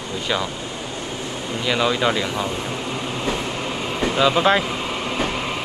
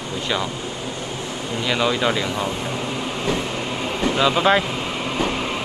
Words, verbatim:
微笑，今天都遇到连号微笑。呃，拜拜。